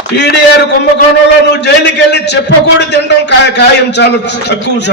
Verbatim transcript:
TDR కుంభకోణంలో నువ్వు జైలుకి వెళ్ళి చెప్పకూడదు తినడం ఖాయం చాలా తక్కువ.